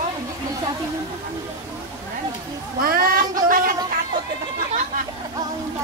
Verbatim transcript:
One, two,